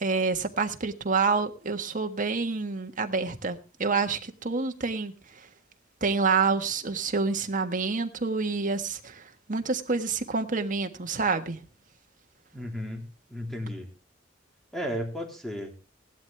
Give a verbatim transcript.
É, essa parte espiritual, eu sou bem aberta. Eu acho que tudo tem tem lá o, s- o seu ensinamento e as muitas coisas se complementam, sabe? Uhum, entendi. É, pode ser.